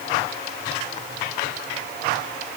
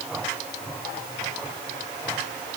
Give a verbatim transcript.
(no speech)